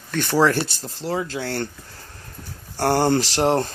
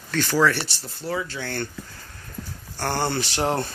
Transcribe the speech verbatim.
before it hits the floor drain. Um, so